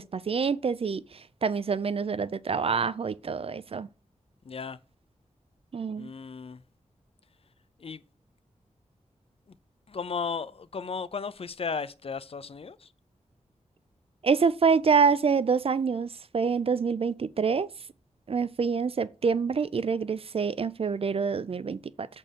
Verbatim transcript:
pacientes y también son menos horas de trabajo y todo eso. Ya. Mm. Mm, ¿Y cómo, cómo, cuándo fuiste a, este, a Estados Unidos? Eso fue ya hace dos años, fue en dos mil veintitrés. Me fui en septiembre y regresé en febrero de dos mil veinticuatro.